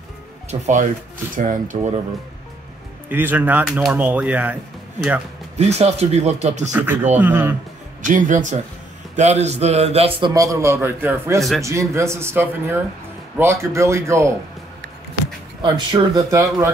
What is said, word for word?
to five to ten to whatever. These are not normal, yeah, yeah. These have to be looked up to see if they go online. Mm-hmm. Gene Vincent, that is the that's the mother load right there. If we have is some it? Gene Vincent stuff in here, Rockabilly Gold. I'm sure that that record